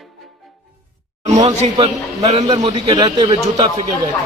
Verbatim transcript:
मनमोहन सिंह पर नरेंद्र मोदी के रहते हुए जूता फेंके गए थे।